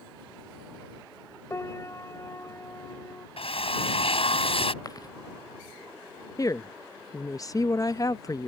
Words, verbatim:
Here, you may see what I have for you.